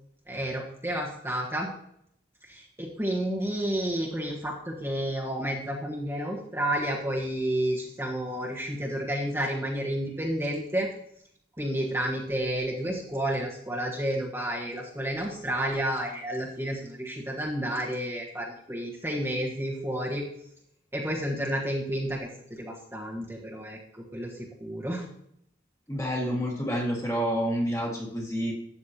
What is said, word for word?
ero devastata. E quindi con il fatto che ho mezza famiglia in Australia, poi ci siamo riusciti ad organizzare in maniera indipendente, quindi tramite le due scuole, la scuola a Genova e la scuola in Australia, e alla fine sono riuscita ad andare e farmi quei sei mesi fuori. E poi sono tornata in quinta che è stato devastante, però ecco, quello sicuro. Bello, molto bello però un viaggio così